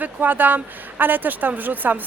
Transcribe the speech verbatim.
wykładam, ale też tam wrzucam